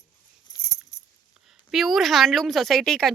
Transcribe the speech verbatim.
pure handloom society